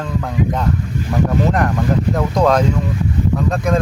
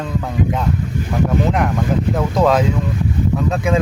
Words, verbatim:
Mangga. Mangga muna. Mangga kilaw to ha. Yung mangga kinalaw.